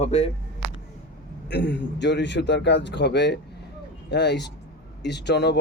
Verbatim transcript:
হবে, জরি সুতার কাজ হবে, হ্যাঁ স্টোনও